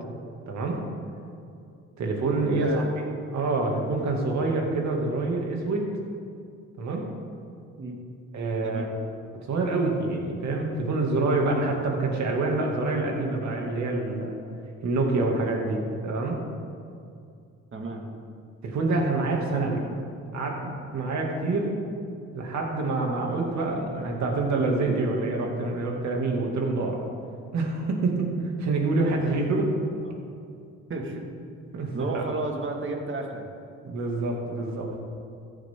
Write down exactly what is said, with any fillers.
تمام. تليفون ايه يا ياه. صاحبي؟ اه تليفون كان صغير كده، زراير اسود. تمام. مم. تمام. آه صغير قوي يعني، فاهم؟ تليفون الزراير بقى حتى ما كانش الوان، لا زراير قديمه بقى اللي هي ال- النوكيا والحاجات دي. تمام. تمام. التليفون ده كان معايا في ثانوي، قعد معايا كتير لحد ما ما قلت بقى انت هتفضل لازقني ولا ايه؟ رحت رحت راميه وقلت لهم ضاع. عشان يجيبوا لي واحد غيره. اللي هو خلاص بقى انت جبت اخرك. بالظبط بالظبط.